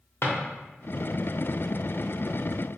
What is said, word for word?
(no speech)